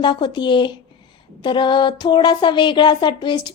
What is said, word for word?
दाखवतीये. तर थोडासा वेगळा असा ट्विस्ट